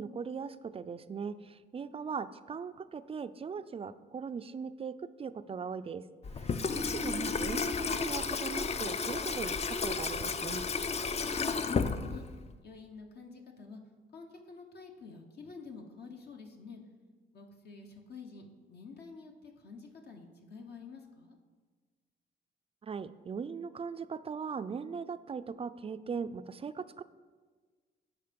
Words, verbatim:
残りやすくてですね、映画は時間をかけてじわじわ心に染みていくっていうことが多いです。いつもね、上の話がこでなく、それぞれに過程がありますね。そうですね。余韻の感じ方は観客のタイプや気分でも変わりそうですね。学生や社会人、年代によって感じ方に違いはありますか？はい。余韻の感じ方は年齢だったりとか経験、また生活